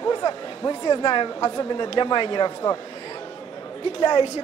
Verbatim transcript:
курса мы все знаем, особенно для майнеров, что петляющий